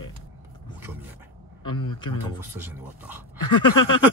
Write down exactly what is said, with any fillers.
もう興味ない。あ、もう興味ない。タバコ吸った時点で終わった。